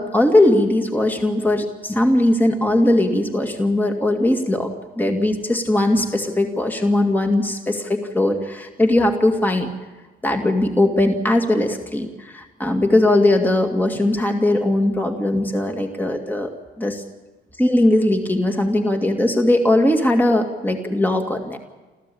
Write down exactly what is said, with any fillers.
all the ladies' washroom, for some reason, all the ladies' washroom were always locked. There'd be just one specific washroom on one specific floor that you have to find that would be open as well as clean. Um, because all the other washrooms had their own problems, uh, like uh, the the s- ceiling is leaking or something or the other. So they always had a like lock on them.